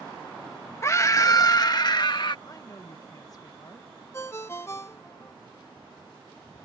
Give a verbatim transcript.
I know you can, sweetheart.